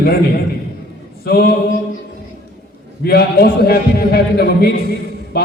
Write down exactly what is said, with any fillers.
learning. So we are also happy to have in our midst